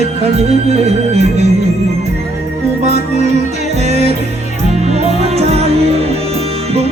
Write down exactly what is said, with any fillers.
ขยืนอุบัติเหตุหัวใจ